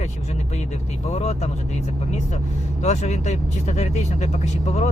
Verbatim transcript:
Чи вже не поїде в той поворот, там вже дивіться по місту. Тому що він той чисто теоретично, той поки ще поворот.